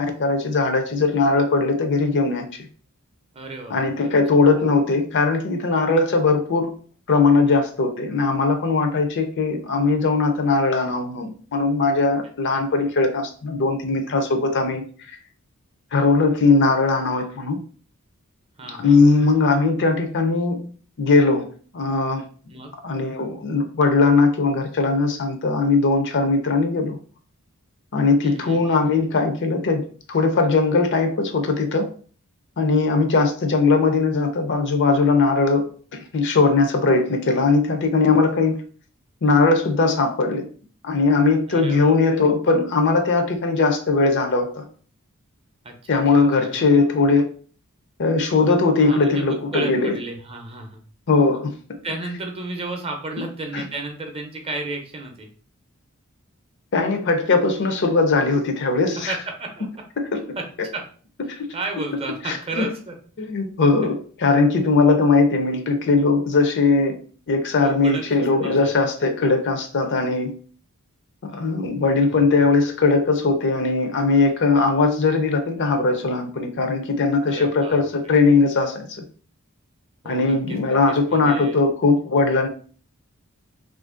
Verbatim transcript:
काय करायचे झाडाची जर नारळ पडले तर घरी घेऊन यायचे. अरे वाह! आणि ते काही तोडत नव्हते. कारण की तिथं नारळाचं भरपूर प्रमाणात जास्त होते आणि आम्हाला पण वाटायचे, की आम्ही जाऊन आता नारळ आणावं म्हणून. म्हणून माझ्या लहानपणी खेळत असताना दोन तीन मित्रांसोबत आम्ही ठरवलं, की नारळ आणावेत म्हणून. हां. आणि मग आम्ही त्या ठिकाणी गेलो. अ, मग? आणि वडिलांना किंवा घरच्याला न सांगता आम्ही दोन चार मित्रांनी गेलो. आणि हं, हं, तिथून हं. आम्ही काय केलं, ते थोडेफार जंगल टाइपच होतं तिथं आणि आम्ही जास्त जंगलामध्ये न जाता बाजू-बाजूला नारळ शोधण्याचा प्रयत्न केला आणि त्या ठिकाणी आम्हाला काही नारळ सुद्धा सापडले आणि आम्ही तो अरे वाह! घेऊन येतो, पण आम्हाला त्या ठिकाणी जास्त वेळ झाला होता. अच्छा, अच्छा, त्यामुळं अच्छा. घरचे थोडे अ, शोधत होते हां, म्हणजे इकडं-तिकडं कुठं विस्कळीत गेले. पडले. हां, हां, हां. हो. मग त्यानंतर तुम्ही जेव्हा सापडलात त्यांना, त्यानंतर त्यांची काय रिएक्शन होती? काही नाही फटक्यापासूनच सुरुवात झाली होती त्यावेळेस. अच्छा. काय बोलता? खरंच? हो. कारण की तुम्हाला तर माहिती आहे मिलिटरीतले लोक जसे एक्स हो, कडक आर्मीचे लोक असतात. जसे असते कडक असतात आणि अ, वडील पण त्यावेळेस कडकच होते आणि आम्ही एक आवाज जरी दिला तरी घाबरायचो लहानपणी. कारण की त्यांना अरे तशा प्रकारचं बापरे! ट्रेनिंगच असायचं. हो, आणि नक्कीच, मला नक्कीच. अजून पण म्हणजे आठवतं खूप वडिलां